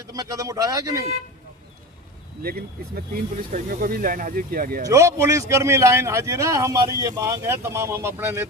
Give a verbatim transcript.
में कदम उठाया कि नहीं? लेकिन इसमें तीन पुलिसकर्मियों को भी लाइन हाजिर किया गया है। जो पुलिसकर्मी लाइन हाजिर है, हमारी ये मांग है, तमाम हम अपने नेता